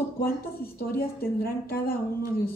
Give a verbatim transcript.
¿Cuántas historias tendrán cada uno de ustedes?